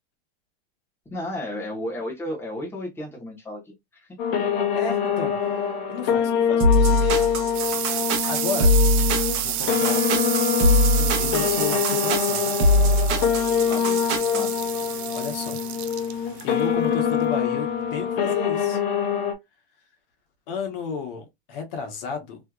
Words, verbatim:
Não, é, é, o- é oito é oito ou oitenta, como a gente fala aqui. É, então. E não faz, não faz muito sentido. Agora, vou colocar um vídeo na sua, na sua coração, tá? Olha só. Eu, como torcedor do Bahia, eu tenho que fazer isso. Ano retrasado,